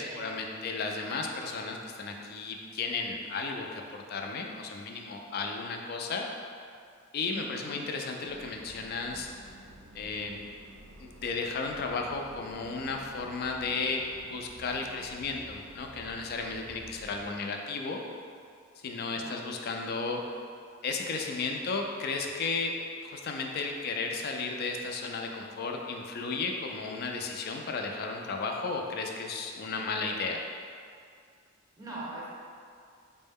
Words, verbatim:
seguramente las demás personas que están aquí tienen algo que aportarme, o sea, mínimo alguna cosa. Y me parece muy interesante lo que mencionas eh, de dejar un trabajo como una forma de buscar el crecimiento, ¿no? Que no necesariamente tiene que ser algo negativo, sino estás buscando ese crecimiento. ¿Crees que justamente el querer salir de esta zona de confort influye como una decisión para dejar un trabajo, o crees que es una mala idea? No,